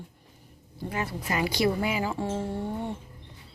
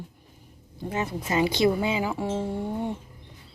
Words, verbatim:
น่าสงสารคิวแม่เนาะอือ